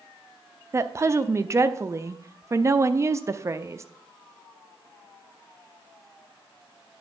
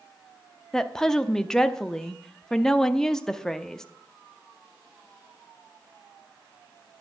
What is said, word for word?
That puzzled me dreadfully, for no one used the phrase.